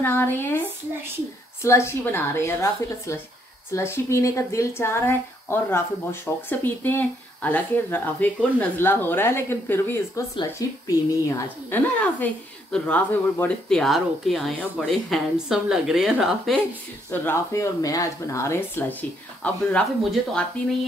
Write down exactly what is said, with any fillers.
बना रहे हैं स्लशी स्लशी बना रहे हैं। राफे का स्लशी स्लशी पीने का दिल चाह रहा है और राफे बहुत शौक से पीते हैं। हालांकि राफे को नजला हो रहा है लेकिन फिर भी इसको स्लशी पीनी है आज, है ना राफे। तो राफे बड़े तैयार होके आए हैं, बड़े हैंडसम लग रहे हैं राफे। तो राफे और मैं आज बना रहे हैं स्लशी। अब राफे मुझे तो आती नहीं है